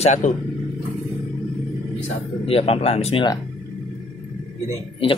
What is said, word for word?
Satu. Satu. Iya, pelan-pelan. Bismillah. Gini. Injak